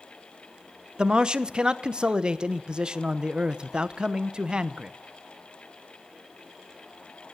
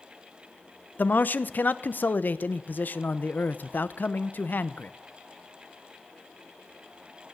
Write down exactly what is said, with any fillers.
The Martians cannot consolidate any position on the Earth without coming to Handgrip.